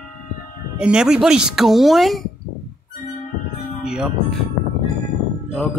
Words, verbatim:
And everybody's going? Yep. Oh,